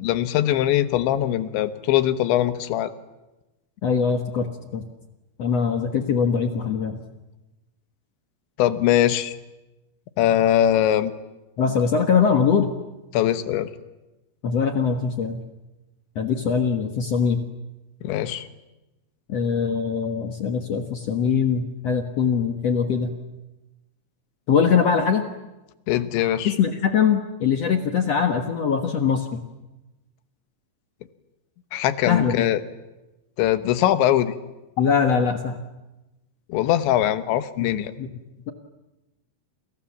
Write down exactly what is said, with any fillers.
لما ساديو ماني طلعنا من البطولة دي طلعنا من كأس العالم. ايوه أيوة، افتكرت افتكرت. انا ذاكرتي برضه ضعيفه، خلي بالك. طب ماشي. آه... بس بسألك انا بقى مدور. طب اسأل يلا. هسألك انا في سؤال، هديك سؤال في الصميم. ماشي. آه، اسألك سؤال في الصميم، حاجه تكون حلوه كده. طب اقول لك انا بقى على حاجه. ادي يا باشا. اسم الحكم اللي شارك في كاس العالم ألفين وأربعتاشر مصري. حكم سهله ك دي. ده, ده صعب قوي دي. لا لا لا، سهل. والله صعب يا عم، اعرف منين يعني.